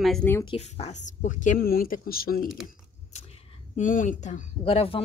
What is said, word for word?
Mas nem o que faço, porque é muita conchonilha. Muita. Agora vamos